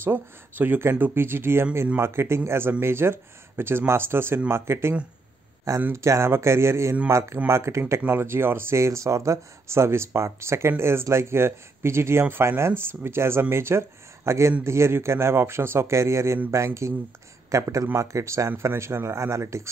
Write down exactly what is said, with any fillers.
So, so you can do P G D M in marketing as a major, which is masters in marketing, and can have a career in marketing technology or sales or the service part. Second is like uh, P G D M finance, which as a major. Again, here you can have options of career in banking, capital markets and financial analytics.